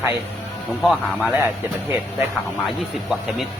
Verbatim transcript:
ไทยหลวงพ่อหามาแล้วเจ็ดประเทศได้ข่าวมายี่สิบกว่าชนิด